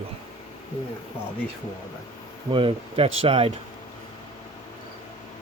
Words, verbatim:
Yeah, well, these four, but... Well, that side.